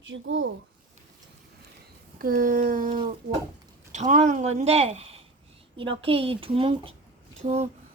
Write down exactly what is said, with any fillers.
주고 그 뭐, 정하는 건데 이렇게 이 두 뭉 두